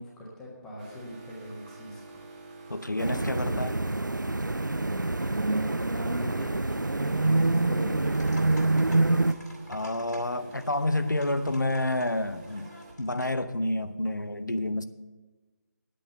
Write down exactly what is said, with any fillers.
करता है partial dependencies को। तो थ्री एन एस क्या करता है? एटॉमिसिटी अगर तुम्हें बनाए रखनी है अपने डी बी में